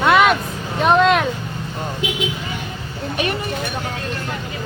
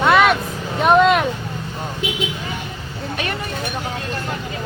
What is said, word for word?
Ads! Joel! Oh. Ayun o yun.